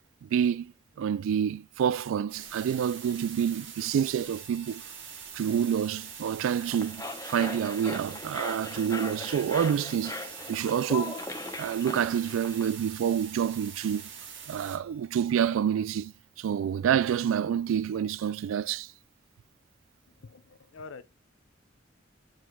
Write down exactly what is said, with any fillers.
be on the forefront? Are they not going to be the same set of people to rule us or trying to find their way out uh, to rule us? So all those things we should also uh, look at it very well before we jump into uh, utopia community. So that's just my own take when it comes to that. All right.